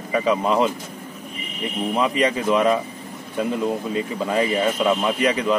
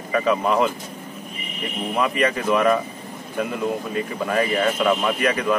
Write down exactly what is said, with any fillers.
का माहौल एक भूमाफिया के द्वारा चंद लोगों को लेकर बनाया गया है, शराब माफिया के द्वारा